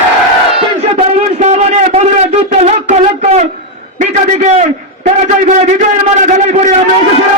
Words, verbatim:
তিনশো তরুণ সাহাবানে বদরের যুদ্ধে লক্ষ লক্ষ বিজাতিকে পরাজয় করে বিজয়ের মালা গলায় পড়ে আমরা